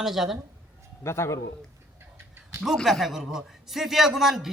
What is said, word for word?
যাবে না? ব্যথা করবো, বুক ব্যথা করবো, স্মৃতি গুমান